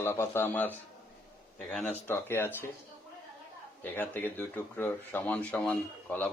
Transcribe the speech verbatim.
কলা পাতা আমার এখানে স্টকে আছে, এখান থেকে দুই টুকরো সমান সমান কলা